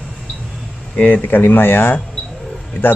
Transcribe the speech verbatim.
Oke, tiga puluh lima ya. Kita